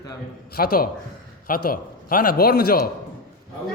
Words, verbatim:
Xato. Xato. Qani, bormi javob?